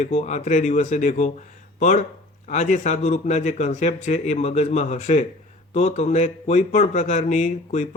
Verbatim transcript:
દેખો, આત્રે દિવસે દેખો, પણ આ જે સાદુરૂપના જે કન્સેપ્ટ છે એ મગજમાં હશે તો તમને કોઈ પણ પ્રકારની કોઈ